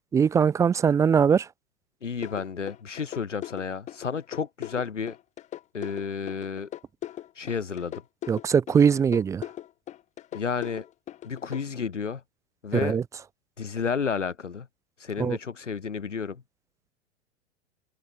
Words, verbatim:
İyi kankam, senden ne haber? İyi ben de. Bir şey söyleyeceğim sana ya. Sana çok güzel bir eee, şey hazırladım. Yoksa quiz mi geliyor? Yani bir quiz geliyor ve Evet. dizilerle alakalı. Senin de O çok sevdiğini biliyorum.